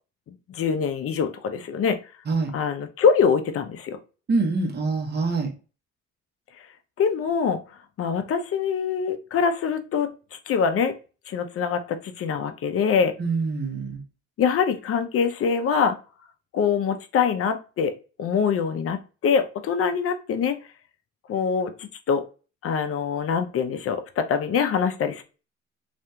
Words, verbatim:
じゅうねん以上とかですよね。はい。あの、距離を置いてたんですよ。うんうん。ああ、はい。でも、まあ、私からすると、父はね、血の繋がった父なわけで、うーん。やはり関係性は、こう持ちたいなって思うようになって、大人になってね、こう父と、あの、なんて言うんでしょう、再びね、話したりす